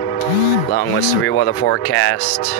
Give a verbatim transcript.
along with the severe weather forecast.